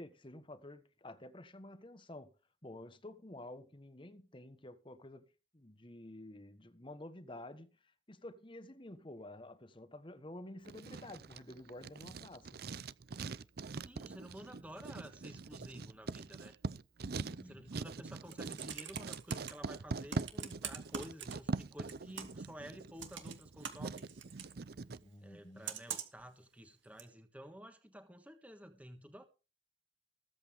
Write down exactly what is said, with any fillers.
que seja um fator até para chamar a atenção. Bom, eu estou com algo que ninguém tem, que é uma coisa de, de uma novidade, estou aqui exibindo. Pô, a, a pessoa tá vendo uma mini celebridade com o Rebelde Born dando uma taça. Sim, o ser humano adora ser exclusivo na vida, né? Quando a pessoa consegue dinheiro, uma das coisas que ela vai fazer é comprar coisas, consumir coisas que só ela e poucas outras consomem. É, para, né, o status que isso traz. Então, eu acho que tá com certeza, tem tudo a